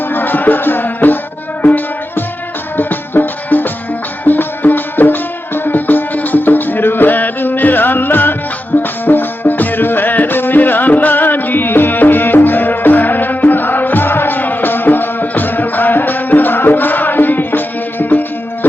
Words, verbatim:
ਨਿਰਵੈਰ ਨਿਰਾਲਾ ਨਿਰਵੈਰ ਨਿਰਾਲਾ ਜੀ ਨਿਰਵੈਰ ਨਿਰਾਲਾ ਜੀ ਨਿਰਵੈਰ ਨਿਰਾਲਾ ਜੀ